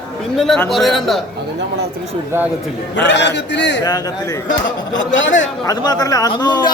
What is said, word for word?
പിന്നെ പറയണ്ട അത് മാത്രല്ല അന്ന്